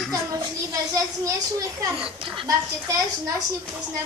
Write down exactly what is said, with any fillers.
To możliwe, że zmierzły Hanna. Babcie też nosił gdzieś na